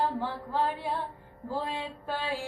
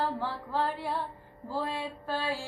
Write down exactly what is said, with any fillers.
Makvar ya bu hep böyle.